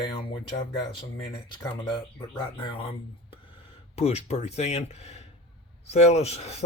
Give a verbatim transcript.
down, which I've got some minutes coming up, but right now I'm pushed pretty thin. Fellas,